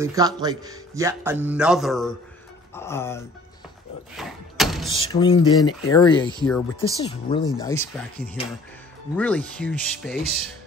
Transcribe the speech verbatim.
They've got like yet another uh, screened in area here, but this is really nice back in here. Really huge space.